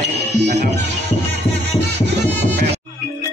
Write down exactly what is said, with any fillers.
นะครับ